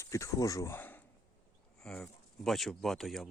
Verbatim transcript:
Підходжу, бачу багато яблук.